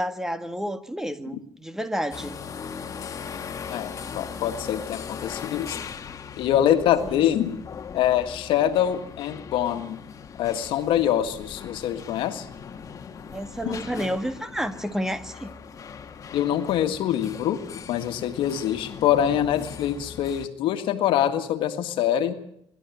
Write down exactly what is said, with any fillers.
baseado no outro mesmo, de verdade. É, bom, pode ser que tenha acontecido isso. E a letra D é Shadow and Bone, é Sombra e Ossos. Você conhece? Essa eu nunca nem ouvi falar. Você conhece? Eu não conheço o livro, mas eu sei que existe. Porém, a Netflix fez duas temporadas sobre essa série